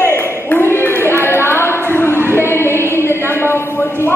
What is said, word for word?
We are allowed to be here in the number of forty.